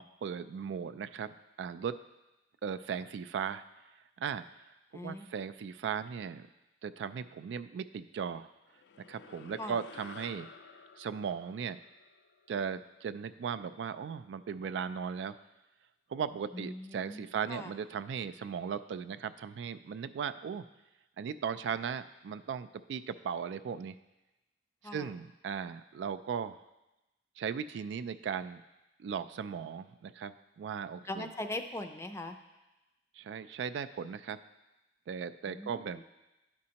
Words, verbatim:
เปิดโหมดนะครับอ่าลดเอ่อแสงสีฟ้าอาเพราะว่าแสงสีฟ้าเนี่ยจะทำให้ผมเนี่ยไม่ติดจอนะครับผมแล้วก็ค่ะทำให้สมองเนี่ยจะจะนึกว่าแบบว่าอ้อมันเป็นเวลานอนแล้วเพราะว่าปกอืติแสงมสีฟ้าเนี่ยค่ะมันจะทำให้สมองเราตื่นนะครับทำให้มันนึกว่าโอ้อันนี้ตอนเช้านะมันต้องกระปรี้กระเปร่าอะไรพวกนี้ค่ะซึ่งอ่าเราก็ใช้วิธีนี้ในการหลอกสมองนะครับว่าโอเค แล้วมันใช้ได้ผลไหมคะใช้ใช้ได้ผลนะครับแต่แต่อืก็แบบม